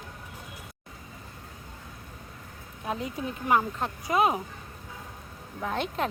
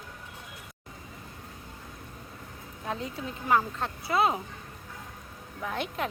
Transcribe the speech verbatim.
কালি তুমি কি মাম খাচ্ছ? বাই কালি।